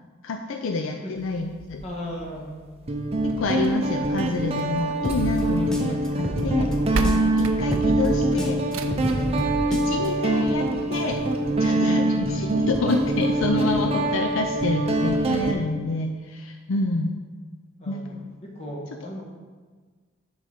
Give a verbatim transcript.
買ったけどやってないやつ結構ありますよ。パズルでもいいなと思って買って一回起動していち、にかいやってちょっと楽しいと思ってそのままほったらかしてるとかいっぱいあるんで、うん、なんか結構ちょっと